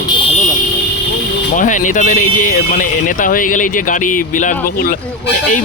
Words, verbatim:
ভালো লাগে। মনে হয় নেতাদের এই যে মানে নেতা হয়ে গেলে এই যে গাড়ি বিলাসবহুল এই